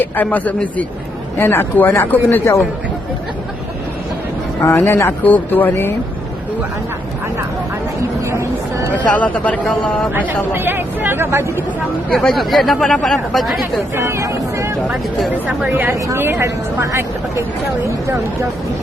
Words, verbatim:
I masuk masjid. Ni anak aku. Anak aku kena jauh. Ha, ni anak aku tua ni. Dua anak anak anak ibu yang handsome. Masya-Allah, tabarakallah, masya-Allah. Tengok baju kita sama. Ya, baju dia ya, nampak nampak nampak baju kita. Baju kita sama hari ini, hari Jumaat kita pakai hijau, hijau, hijau.